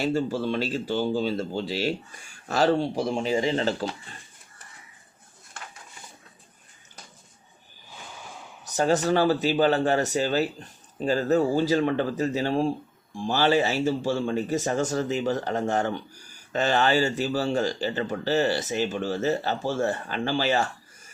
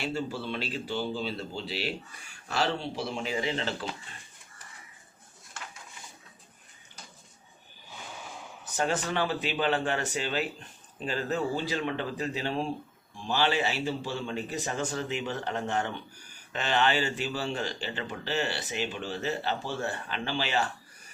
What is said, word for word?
ஐந்து முப்பது மணிக்கு துவங்கும் இந்த பூஜையை ஆறு முப்பது மணி வரை நடக்கும். சகஸ்ரநாம தீபாலங்கார சேவைங்கிறது ஊஞ்சல் மண்டபத்தில் தினமும் மாலை ஐந்து முப்பது மணிக்கு சகஸ்ர தீப அலங்காரம், ஆயிரம் தீபங்கள் ஏற்றப்பட்டு செய்யப்படுவது. அப்போது அன்னமயா